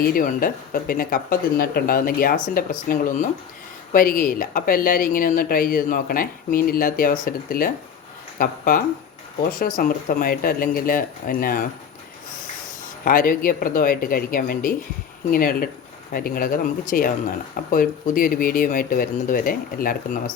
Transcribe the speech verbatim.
ധൈര്യമുണ്ട്. അപ്പം പിന്നെ കപ്പ തിന്നിട്ടുണ്ടാകുന്ന ഗ്യാസിൻ്റെ പ്രശ്നങ്ങളൊന്നും വരികയില്ല. അപ്പോൾ എല്ലാവരും ഇങ്ങനെ ഒന്ന് ട്രൈ ചെയ്ത് നോക്കണേ. മീനില്ലാത്ത അവസരത്തിൽ കപ്പ പോഷകസമൃദ്ധമായിട്ട് അല്ലെങ്കിൽ പിന്നെ ആരോഗ്യപ്രദമായിട്ട് കഴിക്കാൻ വേണ്ടി ഇങ്ങനെയുള്ള കാര്യങ്ങളൊക്കെ നമുക്ക് ചെയ്യാവുന്നതാണ്. അപ്പോൾ പുതിയൊരു വീഡിയോയുമായിട്ട് വരുന്നത് വരെ എല്ലാവർക്കും നമസ്കാരം.